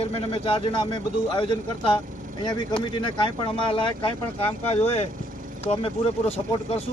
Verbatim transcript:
Chairman અમે ચાર જણા અમે બધું આયોજન કરતા અહીંયા બી કમિટીને કાંઈ પણ અમારા લાયક કાંઈ પણ કામકાજ હોય તો અમે પૂરેપૂરો સપોર્ટ કરશું.